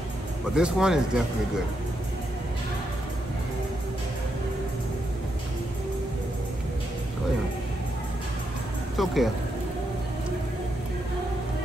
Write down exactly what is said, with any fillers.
But this one is definitely good. Oh yeah, it's okay.